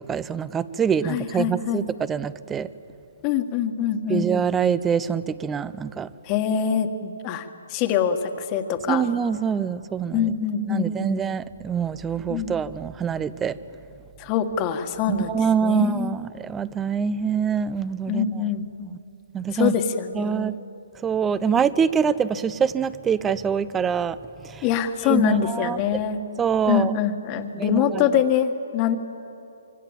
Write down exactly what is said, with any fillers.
とかでそんながっつりなんか開はいはいはい。発とかじゃなくて、うんうんうんうビジュアんうん。ライゼーション的な、なんか、へえ、あ、資料作成とそうか。そうそう、そうなんです。うんうんうなんで全ん然もう情報うん。とはもう離れて、そうか、そうなんですね。ああ、あれは大変、戻うんれない。うん。私も出そうですよ社、ね。そう、でも アイティー キャラってやっぱ出社しなくていい会社多いから、いや、そういいななんですよーって、ね。うんうんそう、うん。リモーいうのがある。トでね、なん